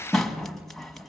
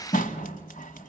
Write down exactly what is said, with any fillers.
(no speech)